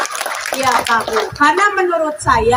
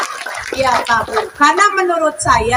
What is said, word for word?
Ya Pak Bu, karena menurut saya